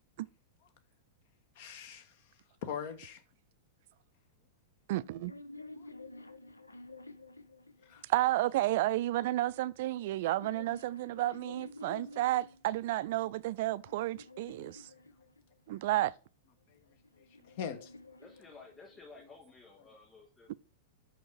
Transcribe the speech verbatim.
Porridge. Mm-mm. Uh, okay, uh, you want to know something? You, y'all want to know something about me? Fun fact, I do not know what the hell porridge is. I'm black. Hint. That shit like, that shit like oatmeal, uh, little sis.